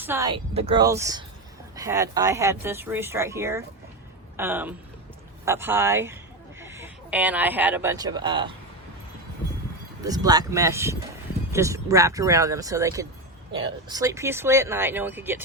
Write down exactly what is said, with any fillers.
Last night, the girls had, I had this roost right here, um, up high, and I had a bunch of, uh, this black mesh just wrapped around them so they could, you know, sleep peacefully at night. No one could get